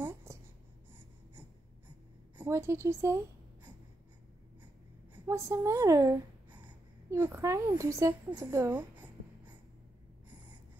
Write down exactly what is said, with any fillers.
What? What did you say? What's the matter? You were crying two seconds ago.